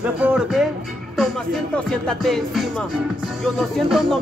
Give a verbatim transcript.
Mejor ven, toma asiento, siéntate encima. Yo no siento, no